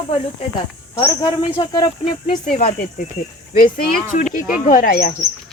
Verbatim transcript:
बलूतेदार हर घर में जाकर अपनी अपनी सेवा देते थे, वैसे ये चुड़की के घर आया है।